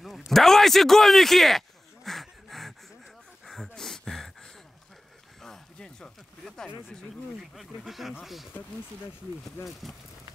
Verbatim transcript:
Давайте, гомики! Короче, бегу к Крахотанскому, как мы сюда шли.